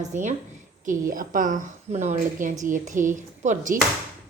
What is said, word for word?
ਦੱਸਦੀ ਹਾਂ ਕਿ ਆਪਾਂ ਬਣਾਉਣ ਲੱਗਿਆਂ ਜੀ ਇੱਥੇ ਭੁਰਜੀ।